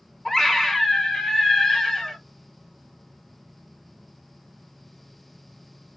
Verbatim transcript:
(no speech)